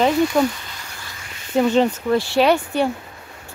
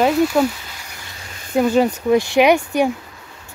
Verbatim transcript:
Праздником, всем женского счастья.